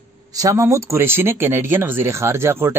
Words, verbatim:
शाह महमूद कुरैशी ने कैनेडियन वजीर खारजा को